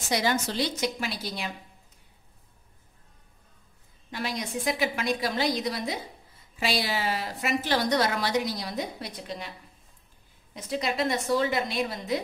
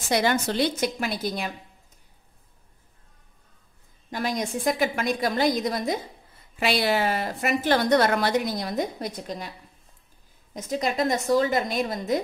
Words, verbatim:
சைடான்னு சொல்லி செக் பண்ணிக்கிங்க. நம்ம இங்கே சிசர் கட் பண்ணியிருக்கோம்ல, இது வந்து ரை ஃப்ரண்ட்டில் வந்து வர மாதிரி நீங்கள் வந்து வச்சுக்கோங்க. நெக்ஸ்ட்டு கரெக்டாக இந்த ஷோல்டர் நேர் வந்து